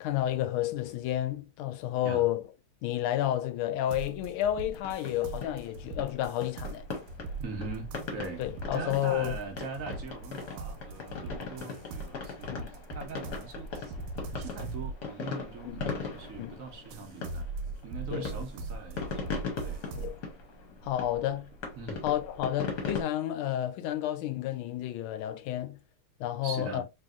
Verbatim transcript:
看到一个合适的时间，到时呀，候你来到这个 L A，因为 L A 它也有好像也举要举办好几场呢。嗯哼，对，对，到时加拿候大加拿大金融文化和多伦多主要是大概好像是七百多，我印象中可能也是不到十场比赛，应该都是对小组赛。对，对，好的，嗯，好好的，非常呃非常高兴跟您这个聊天，然后是啊，呃